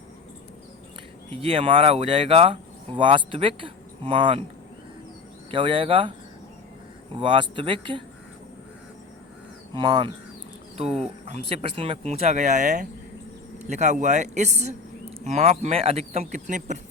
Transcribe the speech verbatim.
ये हमारा हो जाएगा वास्तविक मान। क्या हो जाएगा? वास्तविक मान। तो हमसे प्रश्न में पूछा गया है, लिखा हुआ है इस माप में अधिकतम कितने